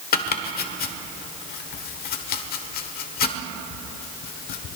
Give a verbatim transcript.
(no speech)